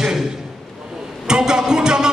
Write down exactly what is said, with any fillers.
tukakuta